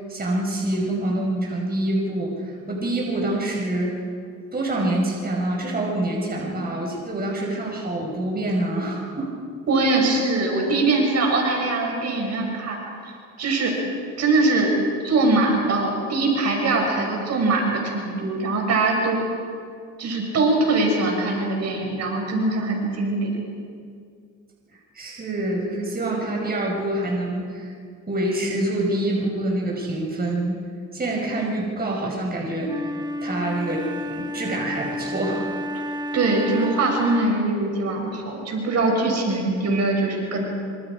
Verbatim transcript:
想起《疯狂动物城》第一部，我第一部当时多少年前了，至少五年前吧，我记得我当时看了好多遍呢。我也是，我第一遍是在澳大利亚那个电影院看的，就是真的是坐满了，第一排、第二排都坐满的程度，然后大家都就是都特别喜欢看这个电影，然后真的是很经典。是，就是希望它第二部还能维持住第一部的那个评分。现在看预告，好像感觉它那个嗯质感还不错。对，就是画风呢一如既往的好，就不知道剧情有没有就是更